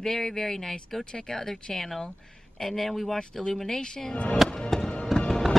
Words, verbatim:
Very, very nice. Go check out their channel. And then we watched Illuminations.